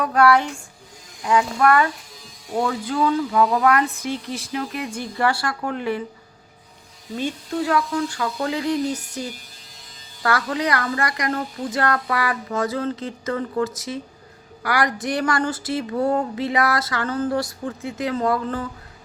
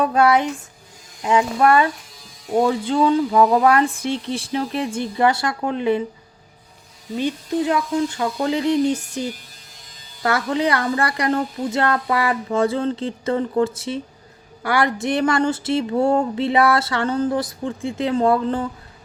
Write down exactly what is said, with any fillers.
তো গাইস, একবার অর্জুন ভগবান শ্রীকৃষ্ণকে জিজ্ঞাসা করলেন, মৃত্যু যখন সকলেরই নিশ্চিত, তাহলে আমরা কেন পূজা পাঠ ভজন কীর্তন করছি? আর যে মানুষটি ভোগ বিলাস আনন্দ স্ফূর্তিতে মগ্ন,